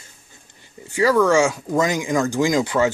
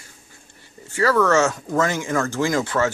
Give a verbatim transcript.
If you're ever uh, running an Arduino project,